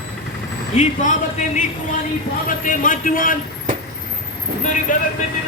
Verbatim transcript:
ഈ പാപത്തെ നീക്കുവാൻ, ഈ പാപത്തെ മാറ്റുവാൻ ഇന്നൊരു ഗവൺമെന്റിന്